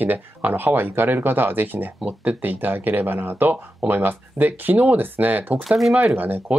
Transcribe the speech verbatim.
ね、あの、ハワイ行かれる方はぜひね、持ってっていただければなと思います。で、昨日ですね、トクタミマイルがね、公